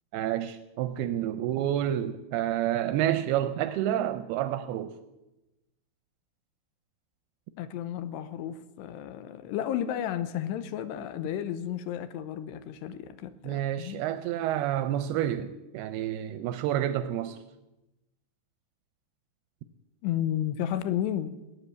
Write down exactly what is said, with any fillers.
ماشي، ممكن نقول آه ماشي، يلا أكلة بأربع حروف. أكلة من أربع حروف. آه... لا قول لي بقى، يعني سهلها لي شوية بقى، ضيق لي الزون شوية. أكلة غربي، أكلة شرقي، أكلة بتاع. ماشي، أكلة مصرية يعني مشهورة جدا في مصر. مم، في حرف الميم.